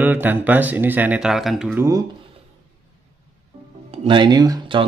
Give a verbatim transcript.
dan bass ini saya netralkan dulu. Nah, ini contoh